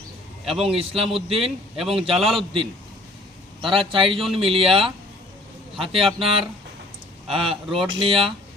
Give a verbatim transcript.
এবং ইসলাম উদ্দিন এবং জালাল উদ্দিন তারা চারজন মিলিয়া হাতে আপনার রড নিয়া